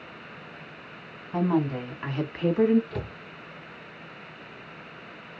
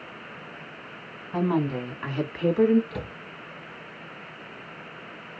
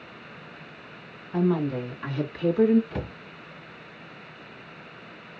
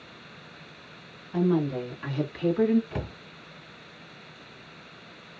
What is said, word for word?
By Monday, I had papered and